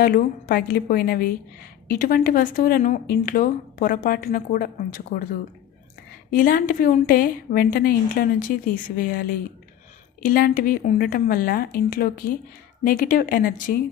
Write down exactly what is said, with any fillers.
లు పగిలిపోయినవి ఇటువంటి వస్తువులను ఇంట్లో పొరపాటున కూడా ఉంచకూడదు. ఇలాంటివి ఉంటే వెంటనే ఇంట్లో నుంచి తీసివేయాలి. ఇలాంటివి ఉండటం వల్ల ఇంట్లోకి నెగిటివ్ ఎనర్జీ